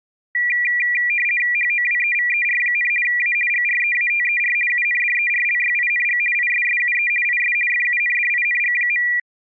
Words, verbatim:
(no speech)